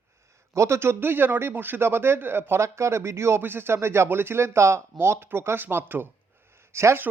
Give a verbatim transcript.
গত চোদ্দোই জানুয়ারি মুর্শিদাবাদের ফরাক্কার বিডিও অফিসের সামনে যা বলেছিলেন তা মত প্রকাশ মাত্র। স্যার